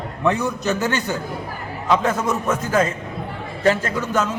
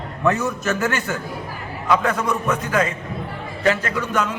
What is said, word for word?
Mayur Chandane sir आपल्यासमोर उपस्थित आहेत, त्यांच्याकडून जाणून